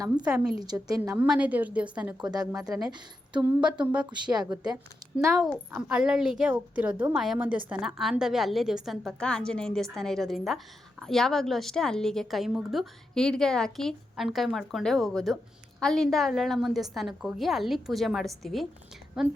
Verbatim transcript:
ನಮ್ಮ ಫ್ಯಾಮಿಲಿ ಜೊತೆ ನಮ್ಮ ಮನೆ ದೇವ್ರ ದೇವಸ್ಥಾನಕ್ಕೆ ಹೋದಾಗ ಮಾತ್ರ ತುಂಬ ತುಂಬ ಖುಷಿ ಆಗುತ್ತೆ. ನಾವು ಹಳ್ಳಹಳ್ಳಿಗೆ ಹೋಗ್ತಿರೋದು ಮಾಯಮ್ಮನ ದೇವಸ್ಥಾನ, ಆನ್ ದ ವೇ ಅಲ್ಲೇ ದೇವಸ್ಥಾನ ಪಕ್ಕ ಆಂಜನೇಯನ ದೇವಸ್ಥಾನ ಇರೋದ್ರಿಂದ ಯಾವಾಗಲೂ ಅಷ್ಟೇ ಅಲ್ಲಿಗೆ ಕೈ ಮುಗಿದು ಈಡ್ಗೆ ಹಾಕಿ ಅಣ್ಕಾಯಿ ಮಾಡ್ಕೊಂಡೇ ಹೋಗೋದು. ಅಲ್ಲಿಂದ ಹಳ್ಳಹಳ್ಳಮ್ಮನ ದೇವಸ್ಥಾನಕ್ಕೆ ಹೋಗಿ ಅಲ್ಲಿ ಪೂಜೆ ಮಾಡಿಸ್ತೀವಿ. ಒಂದು